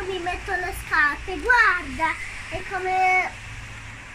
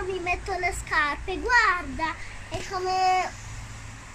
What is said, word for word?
Mi metto le scarpe, guarda, è come